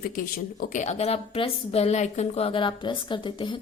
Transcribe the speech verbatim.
Notification. Okay, अगर आप press bell icon को अगर आप प्रेस कर देते हैं